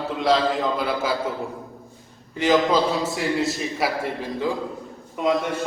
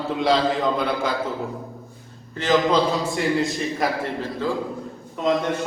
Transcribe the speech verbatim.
রাহমাতুল্লাহি ওয়া বারাকাতুহু। প্রিয় প্রথম শ্রেণীর শিক্ষার্থীবৃন্দ, তোমাদের